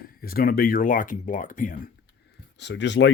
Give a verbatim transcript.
is going to be your locking block pin. So just lay